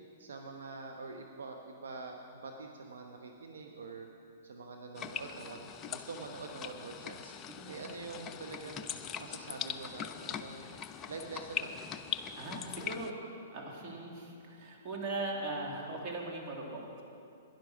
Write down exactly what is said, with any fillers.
sa mga or ipa, ipa, ipatid sa mga nakikinig or sa mga nanonood na gusto ko nanonood. Eh, ano yung talagang masasabi mo na? Like, like, Ah, siguro, ah, una, ah, okay lang maging marunong.